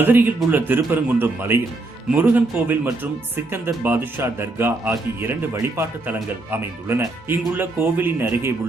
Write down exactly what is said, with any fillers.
மதுரையில் உள்ள திருப்பரங்குன்றம் மலையில் முருகன் கோவில் மற்றும் சிக்கந்தர் பாதுஷா தர்கா ஆகிய இரண்டு வழிபாட்டு தலங்கள் அமைந்துள்ளன. இங்குள்ள கோவிலின் அருகே உள்ள